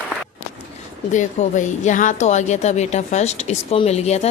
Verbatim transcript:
देखो भाई, यहाँ तो आ गया था बेटा फर्स्ट, इसको मिल गया था